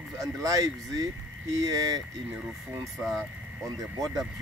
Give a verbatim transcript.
and lives here in Rufunsa on the border